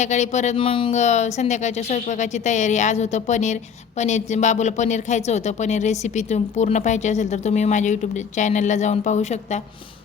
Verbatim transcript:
संध्याकाळी परत मग संध्याकाळच्या स्वयंपाकाची तयारी. आज होतं पनीर पनीर बाबूला पनीर खायचं होतं. पनीर रेसिपी तुम पूर्ण पाहिजे असेल तर तुम्ही माझ्या यूट्यूब चॅनलला जाऊन पाहू शकता.